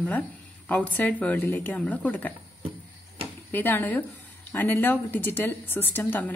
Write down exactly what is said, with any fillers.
നമ്മൾ ഔട്ട്സൈഡ് വേൾഡിലേക്ക് നമ്മൾ കൊടുക്കണം. അപ്പോൾ ഇതാണൊരു അനലോഗ് ഡിജിറ്റൽ സിസ്റ്റം തമ്മിൽ